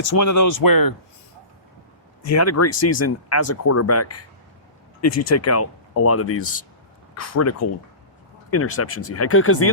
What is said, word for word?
it's one of those where he had a great season as a quarterback if you take out a lot of these critical interceptions he had. Because the